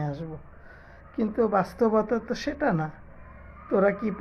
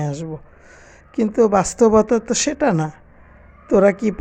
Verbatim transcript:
আসবো, কিন্তু বাস্তবতা তো সেটা না। তোরা কি